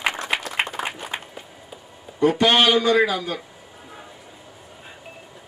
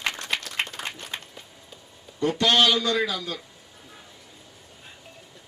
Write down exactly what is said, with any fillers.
గొప్ప వాళ్ళు ఉన్నారు ఇక్కడ అందరు.